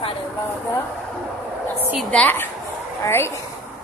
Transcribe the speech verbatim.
Try to log up. Y'all see that? All right.